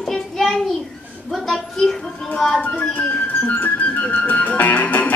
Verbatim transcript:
Для них вот таких вот молодых.